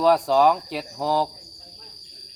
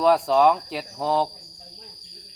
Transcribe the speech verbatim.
ตัวสองเจ็ดหก